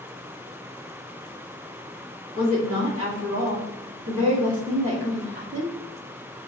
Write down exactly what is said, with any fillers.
Was it not, after all, the very best thing that could have happened?